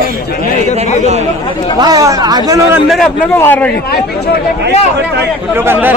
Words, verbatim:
आगे लोग अंदर अपने को मार रहे हैं।